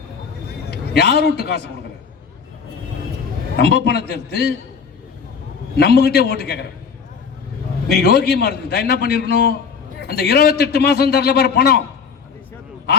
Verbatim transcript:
யாரும் காசு கொடுக்கல, நம்ம பணத்தை எடுத்து நம்மகிட்டே ஓட்டு கேட்கறேன். நீ யோகியமா இருந்தா என்ன பண்ணிருக்கணும்? அந்த இருபத்தெட்டு மாசம் தரல பாரு பணம்,